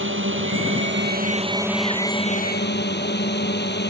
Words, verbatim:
(no speech)